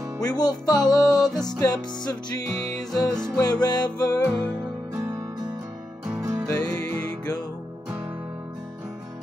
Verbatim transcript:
We will follow the steps of Jesus wherever they go.